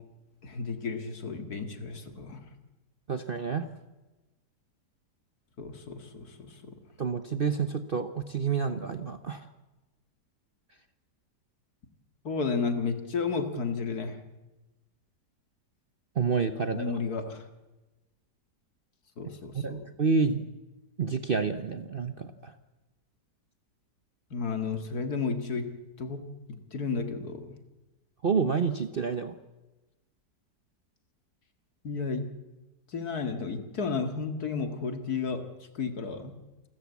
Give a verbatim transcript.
できるし、そういうベンチプレスとか。確かにね。そうそうそうそうそう。とモチベーションちょっと落ち気味なんだ、今。そうだね、なんかめっちゃ重く感じるね。重い体が。重りが。そうそうそう。そういう時期あるよね、なんか。まあ、あの、それでも一応言っとこ、言ってるんだけど。ほぼ毎日行ってないでも。いや、行ってないね。でも行ってもなんか本当にもうクオリティが低いから。